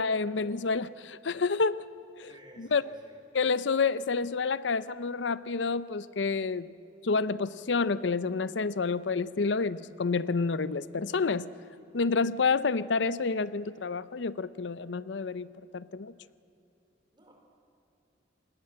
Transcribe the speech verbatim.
en Venezuela. Sí, sí, Pero sí, sí. que le sube, se le sube a la cabeza muy rápido, pues que suban de posición o que les den un ascenso o algo por el estilo y entonces se convierten en horribles personas. Mientras puedas evitar eso y hagas bien tu trabajo, yo creo que lo demás no debería importarte mucho.